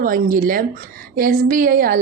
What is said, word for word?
வங்கியில் எஸ்பிஐ